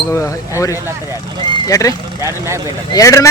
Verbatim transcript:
ಹೋರಿ ಎಟ್ರಿ ಎರಡರ ಮ್ಯಾಗ